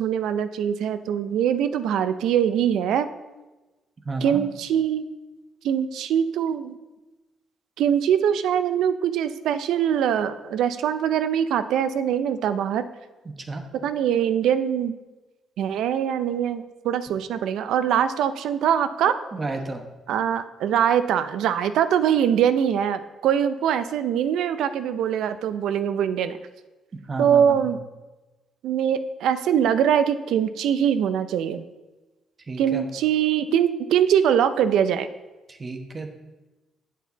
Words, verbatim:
होने वाला चीज़ है, तो ये भी तो भारतीय ही है। हाँ, हाँ। किमची किमची तो किमची तो शायद हम लोग कुछ स्पेशल रेस्टोरेंट वगैरह में ही खाते हैं, ऐसे नहीं मिलता बाहर। अच्छा। पता नहीं ये इंडियन है या नहीं है, थोड़ा सोचना पड़ेगा। और लास्ट ऑप्शन था आपका रायता। आ, रायता। रायता तो भाई इंडियन ही है, कोई उनको ऐसे नींद में उठा के भी बोलेगा तो बोलेंगे वो इंडियन है। हाँ, तो हाँ, हाँ। मैं ऐसे लग रहा है कि किमची ही होना चाहिए। ठीक है। किमची किम, किमची को लॉक कर दिया जाए। ठीक है।